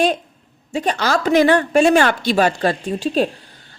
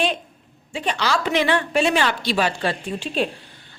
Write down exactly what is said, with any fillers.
देखिए आपने ना, पहले मैं आपकी बात करती हूँ, ठीक है।